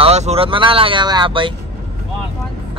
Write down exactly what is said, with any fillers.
હવે સુરત માં ના લાગે હવે આ ભાઈ